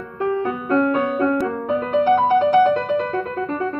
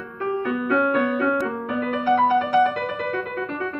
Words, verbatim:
(no speech)